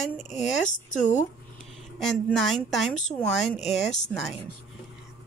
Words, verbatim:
is two, and nine times one is nine.